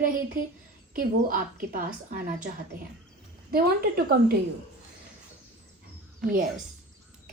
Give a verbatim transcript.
रहे थे कि वो आपके पास आना चाहते हैं. They wanted to come to you. Yes.